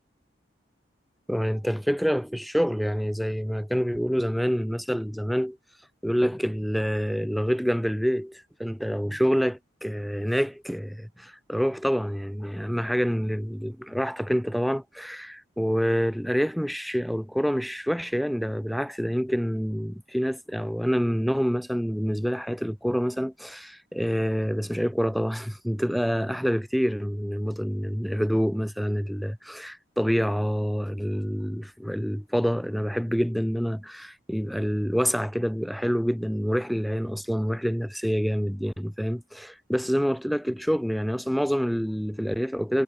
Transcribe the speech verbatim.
انت الفكرة في الشغل، يعني زي ما كانوا بيقولوا زمان، مثل زمان يقول لك ال- الغيط جنب البيت. فانت لو شغلك آه، هناك، آه، روح طبعا. يعني اهم حاجة ان ال- راحتك انت طبعا. والارياف مش او القرى مش وحشة، يعني ده بالعكس. ده يمكن في ناس او انا منهم، مثلا بالنسبة لي حياة القرى مثلا، آه، بس مش اي قرى طبعا بتبقى احلى بكتير من المدن. الهدوء مثلا، الطبيعة، ال- الفضاء. أنا بحب جدا إن أنا يبقى الوسع كده، بيبقى حلو جدا، مريح للعين أصلا، مريح للنفسية جامد يعني، فاهم. بس زي ما قلت لك الشغل، يعني أصلا معظم اللي في الأرياف أو كده